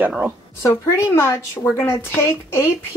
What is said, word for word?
general. So pretty much we're gonna take a piece